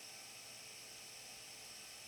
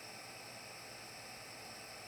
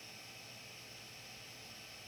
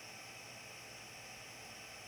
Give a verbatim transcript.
(no speech)